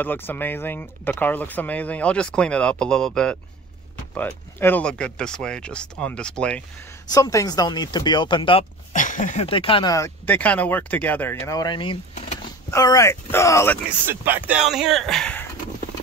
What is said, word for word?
It looks amazing. The car looks amazing. I'll just clean it up a little bit, but it'll look good this way, just on display. Some things don't need to be opened up. they kind of they kind of work together, you know what I mean? All right, oh, let me sit back down here.